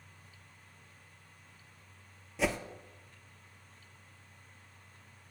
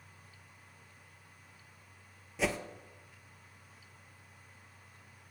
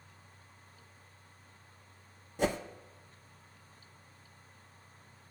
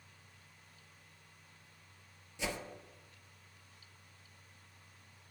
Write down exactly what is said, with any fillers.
(no speech)